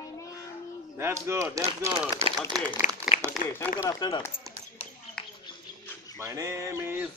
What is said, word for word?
That's good. That's good. Okay. Okay. Shankara, stand up. My name is